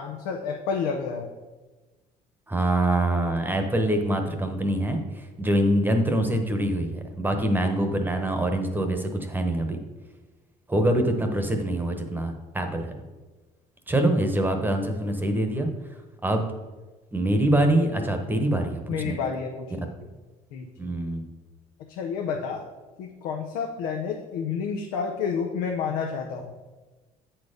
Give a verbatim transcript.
Answer Apple लग रहा है। हाँ, एप्पल एकमात्र कंपनी है जो इन यंत्रों से जुड़ी हुई है। बाकी मैंगो, बनाना, ऑरेंज तो अब ऐसे कुछ है नहीं अभी। होगा भी तो इतना प्रसिद्ध नहीं होगा जितना एप्पल है। चलो, इस जवाब का आंसर तुमने सही दे दिया। अब मेरी बारी। अच्छा, अब तेरी बारी है मेरी पूछने की। बारी है पूछने यार। की। ठीक ठीक। हम्म। अच्छा ये बता कि कौन सा प्लेनेट इवनिंग स्टार के रूप में माना जाता है।